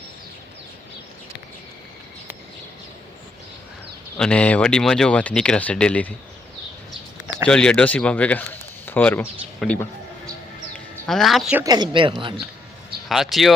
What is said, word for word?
અને વડીમાં જો વાત નીકળશે ડેલીથી. ચાલીએ ડોસીમાં ભેગા સવારમાં વડીમાં. હવે હાથીઓ ક્યાંથી બેસવાનું? હાથીઓ